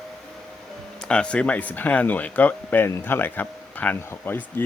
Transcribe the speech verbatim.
อ่าซื้อมาอีกสิบห้าหน่วยก็เป็นเท่าไหร่ครับ หนึ่งพันหกร้อยยี่